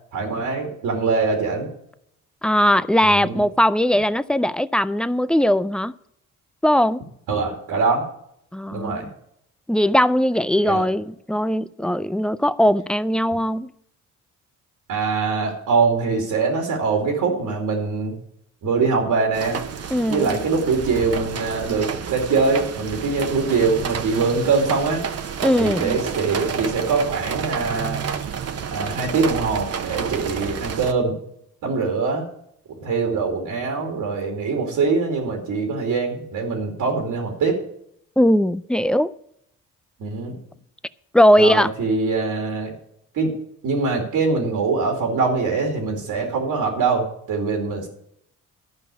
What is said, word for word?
thoải mái lăn lê hả chị Ánh? À, là Ừ. một phòng như vậy là nó sẽ để tầm năm mươi cái giường hả? Phải không? Ừ, cả đó. À, Đúng rồi. vì đông như vậy Cả đó. rồi rồi rồi rồi có ồn ào nhau không? À, ồn thì sẽ nó sẽ ồn cái khúc mà mình vừa đi học về nè, Ừ. với lại cái lúc buổi chiều mình à, được ra chơi, mình cái như buổi chiều mà chị vừa ăn cơm xong á thì Ừ. sẽ chị, chị sẽ có khoảng à, à, hai tiếng đồng hồ để chị ăn cơm, tắm rửa, thay đồ quần áo rồi nghỉ một xí nữa, nhưng mà chị có thời gian để mình tối mình lên học tiếp. Ừ, hiểu. Ừ. Rồi Rồi à, thì à, cái nhưng mà cái mình ngủ ở phòng đông như vậy á thì mình sẽ không có hợp đâu, tại vì mình